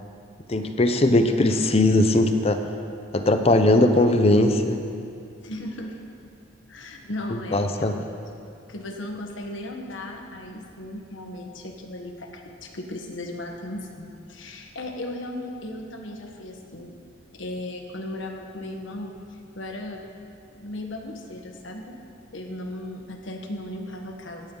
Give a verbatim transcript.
Tem que perceber que precisa, assim, que tá atrapalhando a convivência. Não, Não é passa. que você não consegue nem andar, aí sim, realmente aquilo ali tá crítico e precisa de uma atenção. É, eu realmente, eu também já fui assim. É, quando eu morava com meu irmão, eu era meio bagunceira, sabe? Eu não, até que não limpava a casa.